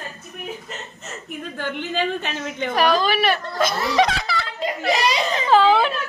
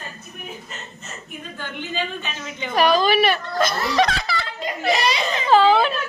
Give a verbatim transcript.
కింద దొర్లినా కనిపెట్టలేవు. అవును అవును.